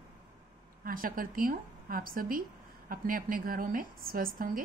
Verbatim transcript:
आशा करती हूँ आप सभी अपने अपने घरों में स्वस्थ होंगे।